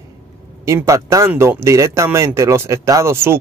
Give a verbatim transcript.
impactando directamente los estados Sucre,